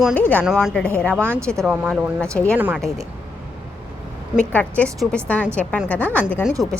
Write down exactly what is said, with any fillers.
చూడండి, ఇది unwanted hair, అవాంఛిత రోమాలు ఉన్న చెయ్యి అన్నమాట. ఇది మీకు కట్ చేసి చూపిస్తానని చెప్పాను కదా, అందుకని చూపిస్తాను.